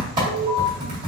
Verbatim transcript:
(no speech)